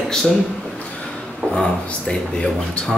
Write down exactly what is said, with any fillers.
Nixon uh, stayed there one time.